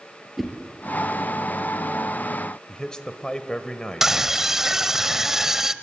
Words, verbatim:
He hits the pipe every night.